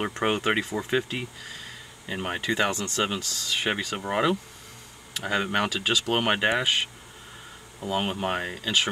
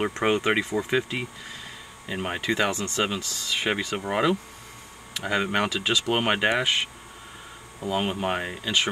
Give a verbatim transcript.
Pro thirty-four fifty in my two thousand seven Chevy Silverado. I have it mounted just below my dash along with my instrument